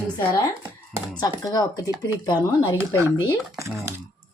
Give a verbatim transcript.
చూసారా చక్కగా ఒక్క తిప్పి తిప్పాను, నలిగిపోయింది.